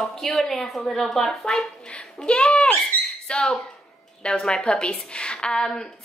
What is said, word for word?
Cute, and it has a little butterfly. Yes! So, those my puppies. Um,